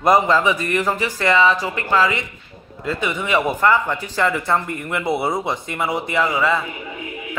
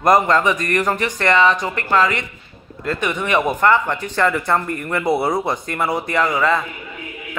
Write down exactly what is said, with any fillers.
Vâng, và vừa review xong chiếc xe Tropic Marit đến từ thương hiệu của Pháp, và chiếc xe được trang bị nguyên bộ group của Shimano Tiagra.